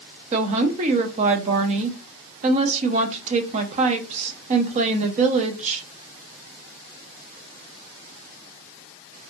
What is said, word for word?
"Go hungry," replied Barney, "unless you want to take my pipes and play in the village."